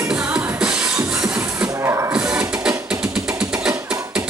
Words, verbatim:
Four.